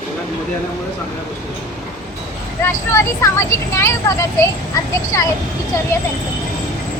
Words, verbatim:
मोदी आल्यामुळे चांगल्या गोष्टी. राष्ट्रवादी सामाजिक न्याय विभागाचे अध्यक्ष आहेत, विचारूया त्यांचं.